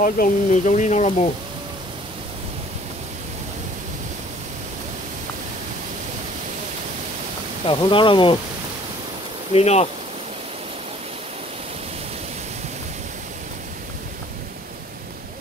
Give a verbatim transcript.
我用你用你弄了么？打风筝了么？你呢？